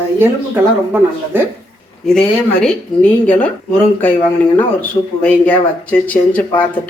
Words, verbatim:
எலும்புக்கெல்லாம் ரொம்ப நல்லது. இதே மாதிரி நீங்களும் முருங்கைக்காய் வாங்கினீங்கன்னா ஒரு சூப்பு வைங்க, வச்சு செஞ்சு பார்த்துட்டு